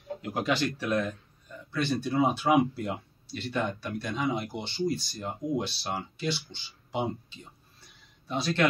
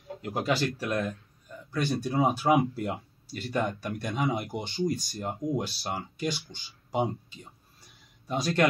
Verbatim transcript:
joka käsittelee presidentti Donald Trumpia ja sitä, että miten hän aikoo suitsia U S A:n keskuspankkia. Tämä on sikäli